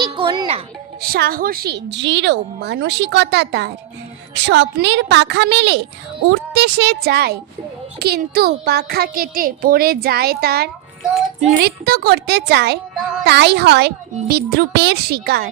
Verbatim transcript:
কন্যা, সাহসী দৃঢ় মানসিকতা তার। স্বপ্নের পাখা মেলে উঠতে সে চায়, কিন্তু পাখা কেটে পড়ে যায় তার। নৃত্য করতে চায়, তাই হয় বিদ্রূপের শিকার।